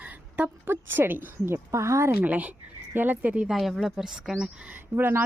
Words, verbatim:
தப்பு செடி இங்கே பாருங்களேன், இலை தெரியுதா எவ்வளோ பெருசுக்குன்னு. இவ்வளோ நாள்